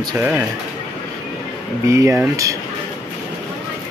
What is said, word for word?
है B and